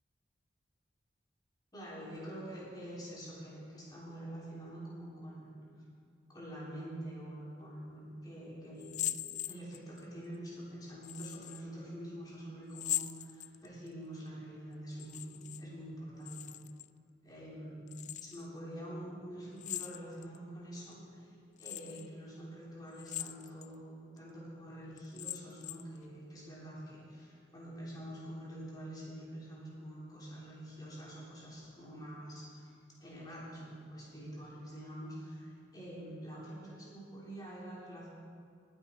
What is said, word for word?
Claro, yo creo que es eso, que, que está muy relacionado como con, con la mente o con que, que el, el efecto que tiene nuestro pensamiento sobre nosotros mismos o sobre cómo percibimos la realidad es muy, es muy importante. Em, se me ocurría un, un ejemplo relacionado con eso, eh, en los no rituales tanto, tanto como religiosos, ¿no? Que, que es verdad que cuando pensamos como en rituales siempre pensamos como en cosas religiosas o cosas como más elevadas o, o espirituales, digamos. Em, la otra cosa que se me ocurría era relacionada